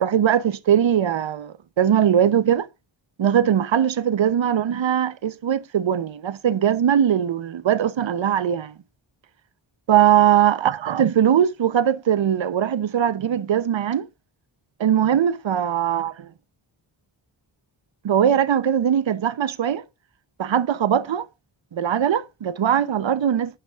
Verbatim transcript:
راحت بقى تشتري آه، جزمة للواد وكده. دخلت المحل شافت جزمة لونها اسود في بني، نفس الجزمة اللي الواد اصلا قال لها عليها يعني. فاخدت الفلوس وخدت ال... وراحت بسرعة تجيب الجزمة يعني. المهم ف فوهي راجعة وكده الدنيا كانت زحمة شوية، فحد خبطها بالعجلة، جت وقعت على الأرض والناس